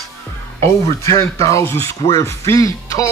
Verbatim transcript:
Over ten thousand square feet total.